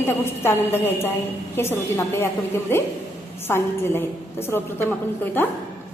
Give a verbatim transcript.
त्या गोष्टीचा आनंद घ्यायचा आहे हे सर्वजण आपल्या या कवितेमध्ये सांगितलेलं आहे. तर सर्वप्रथम आपण कविता